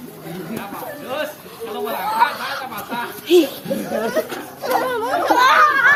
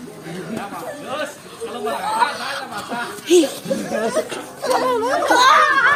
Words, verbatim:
Terus, kalau malah, saya sama